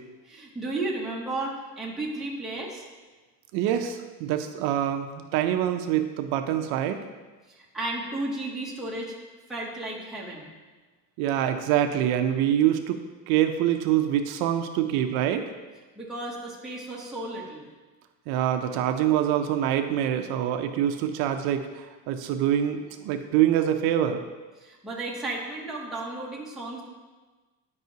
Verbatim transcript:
Do you remember M P three players? Yes, that's uh, tiny ones with the buttons, right? And two G B storage felt like heaven. Yeah, exactly. And we used to carefully choose which songs to keep, right? Because the space was so little. Yeah, the charging was also nightmare. So it used to charge like it's doing like doing us a favor. But the excitement of downloading songs